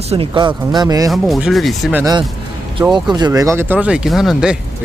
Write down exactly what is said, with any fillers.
있으니까 강남에 한번 오실 일이 있으면은 조금 이제 외곽에 떨어져 있긴 하는데